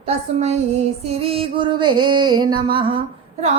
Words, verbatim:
तस्मै श्री गुरुवे नमः।